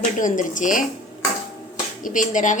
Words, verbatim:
பட்டு வந்துருச்சு. இப்போ இந்த ரவை